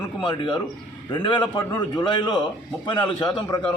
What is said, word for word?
కిరణ్ కుమార్ రెడ్డి గారు రెండు వేల పదమూడు జూలైలో ముప్పై నాలుగు శాతం ప్రకారం